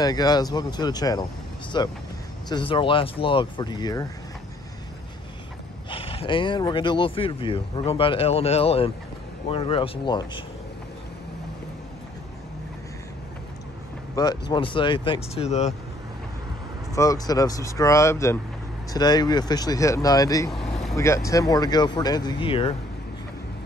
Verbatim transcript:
Hey guys, welcome to the channel. So this is our last vlog for the year, and we're gonna do a little food review. We're going by to L and L and we're gonna grab some lunch. But just want to say thanks to the folks that have subscribed, and today we officially hit ninety. We got ten more to go for the end of the year.